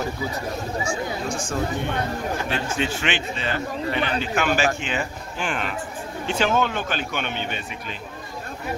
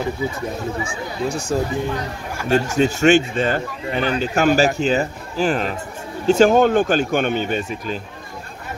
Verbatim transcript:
They go to their villages. They also sell them. They, they trade there, yeah. And then they come back, back here. Mm. It's a whole local economy, basically.